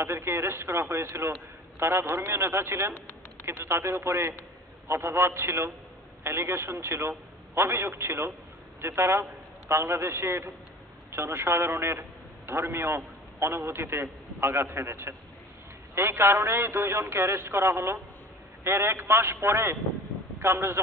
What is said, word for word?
তাদেরকে অ্যারেস্ট করা হয়েছিল। তারা ধর্মীয় নেতা ছিলেন, কিন্তু তাদের উপরে অপবাদ ছিল, অ্যালিগেশন ছিল, অভিযোগ ছিল যে তারা বাংলাদেশের জনসাধারণের ধর্মীয় অনুভূতিতে আঘাত এনেছেন। এই কারণেই দুইজনকে অ্যারেস্ট করা হলো। এর এক মাস পরে কামরুজ্জামান